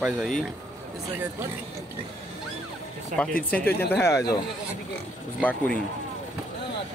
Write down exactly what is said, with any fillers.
Faz aí. Isso aqui é quanto? A partir de cento e oitenta reais, ó. Os bacurinhos.